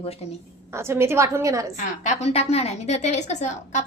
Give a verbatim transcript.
गोष्ट मी अच्छा मेथी वाटून घेणार कापून टाकणार आहे मी. तर त्यावेळेस कसं